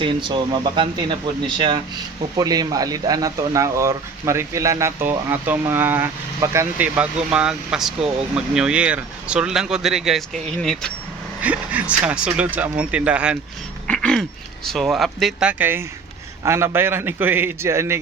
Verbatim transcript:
So mabakante na po ni siya. Hopefully maalid-an na to na or maripila na to ang atong mga bakante bago mag Pasko o mag New Year. So lang ko diri guys kay init sa sulod sa among tindahan. So update ta kay ang nabayaran ni Kuya A J ani